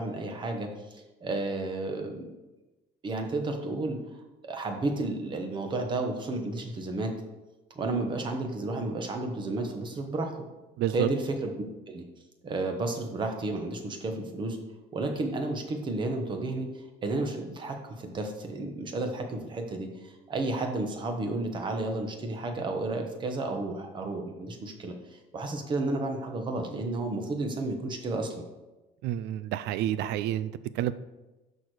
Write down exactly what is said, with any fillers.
من أي حاجة. آآ يعني تقدر تقول حبّيت ال الموضوع ده وخصوصًا ما عنديش التزامات، وأنا ما بيبقاش عندي التزام الواحد ما بيبقاش عنده التزامات فبيصرف براحته، هي دي بالضبط. الفكرة بالنسبة لي. آآ باصرف براحتي ما عنديش مشكلة في الفلوس، ولكن أنا مشكلتي اللي هنا بتواجهني إن أنا مش قادر أتحكّم في الدف في ال مش قادر أتحكّم في الحتّة دي. أي حد من صحابي يقول لي تعالَ يالّا نشتري حاجة أو إيه رأيك في كذا، أروح، أروح ما عنديش مشكلة، وحاسس كده إن أنا باعمل حاجة غلط، لإن هو المفروض الإنسان ما يكونش كده أصلًا. إمم، إمم، ده حقيقي، ده حقيقي، أنت بتتكلم